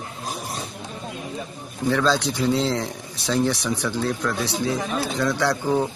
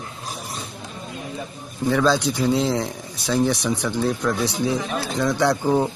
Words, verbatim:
निर्वाचित हुने संघीय संसदले प्रदेशले जनताको